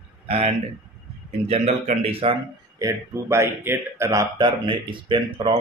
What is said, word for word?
and in general condition a two by eight rafter may span from